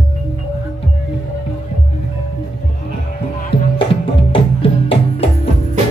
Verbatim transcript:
(no speech)